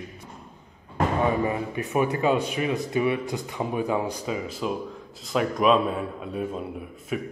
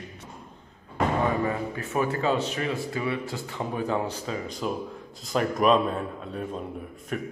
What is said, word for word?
Alright, man, before I take out the street, let's do it. Just tumble it down the stairs. So, just like bruh, man, I live on the fifth